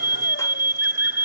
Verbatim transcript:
(no speech)